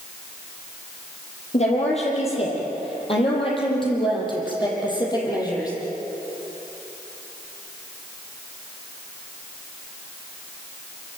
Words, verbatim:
Demore shook his head. I know my kin too well to expect pacific measures.